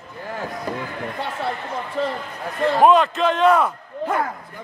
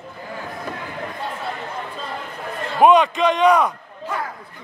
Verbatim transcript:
Boa, Canha!